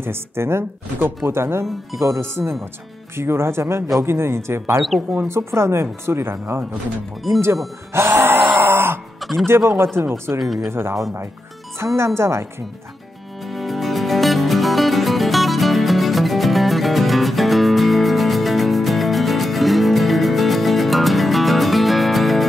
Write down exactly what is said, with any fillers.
됐을 때는 이것보다는 이거를 쓰는 거죠. 비교를 하자면 여기는 이제 맑고 고운 소프라노의 목소리라면 여기는 뭐 임재범 아! 임재범 같은 목소리를 위해서 나온 마이크, 상남자 마이크입니다.